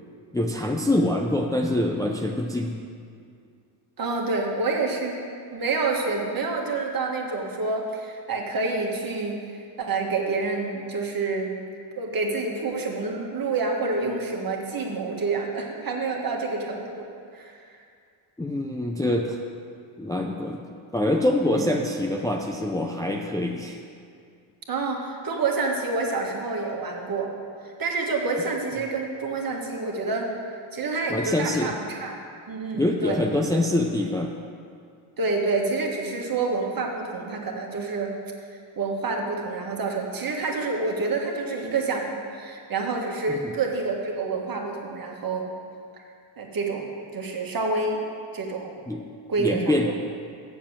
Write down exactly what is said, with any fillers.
有尝试玩过，但是完全不精。哦，对，我也是没有学，没有就是到那种说，哎，可以去呃给别人就是呃给自己铺什么路呀，或者用什么计谋这样的，还没有到这个程度。嗯，这个难关。反而中国象棋的话，其实我还可以。哦，中国象棋我小时候也玩过，但是就国际象棋其实跟中国象棋，我觉得其实它也就大蛮相似，差不差。有嗯嗯，有很多对。相似的地方。对对，其实只是说文化不同，它可能就是文化的不同，然后造成，其实它就是，我觉得它就是一个项目，然后只是各地的这个文化不同，然后呃这种就是稍微这种规则演变上的。